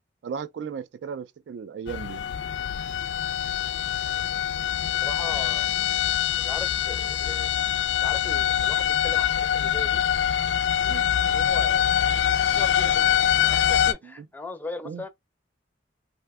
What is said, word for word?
الواحد كل ما يفتكرها بيفتكر الايام دي. بصراحة انت عارف، يعني انت عارف ال- لما الواحد بيتكلم عن الحاجات اللي زي دي مم. بيحس ان هو بيحس ان هو كبير قوي. انا وانا صغير مم. مثلا